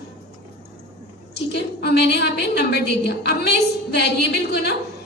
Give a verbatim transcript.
ठीक है, और मैंने यहाँ पे नंबर दे दिया। अब मैं इस वेरिएबल को ना